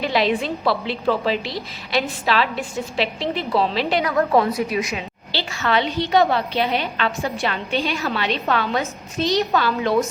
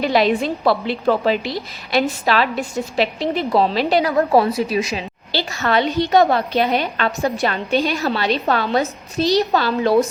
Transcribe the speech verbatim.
vandalizing public property and start disrespecting the government and our constitution. एक हाल ही का वाक़या है, आप सब जानते हैं हमारे फार्मर्स थ्री फार्म लॉस